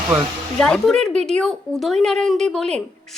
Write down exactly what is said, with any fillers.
রায়পুরের BDO উদয় নারায়ণ দে বলেন,